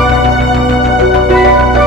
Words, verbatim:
(no speech)